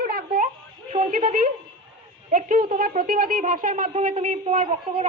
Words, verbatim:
রাখবো। সঞ্চিতা দি, একটু তোমার প্রতিবাদী ভাষার মাধ্যমে তুমি তোমার বক্তব্য